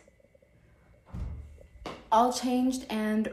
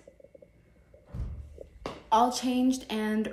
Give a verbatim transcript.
all changed and